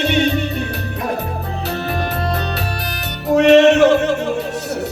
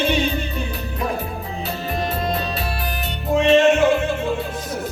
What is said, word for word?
Uyanır